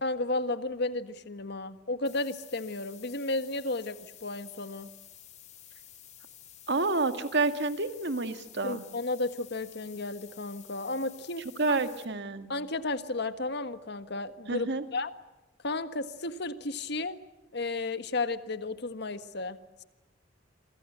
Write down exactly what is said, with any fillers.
Kanka valla bunu ben de düşündüm ha. O kadar istemiyorum. Bizim mezuniyet olacakmış bu ayın sonu. Aa, çok erken değil mi Mayıs'ta? Ona da çok erken geldi kanka. Ama kim Çok erken. anket açtılar, tamam mı kanka, Hı hı. grupta. Kanka sıfır kişi e, işaretledi otuz Mayıs'ı.